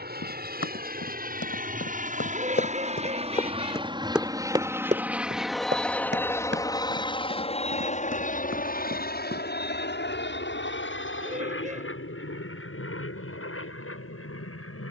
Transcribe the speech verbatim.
(no speech)